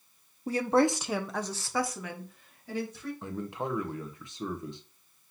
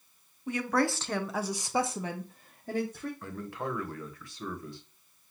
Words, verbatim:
We embraced him as a specimen, and in three— I'm entirely at your service.